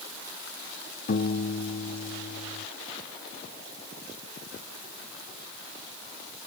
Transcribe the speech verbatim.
(no speech)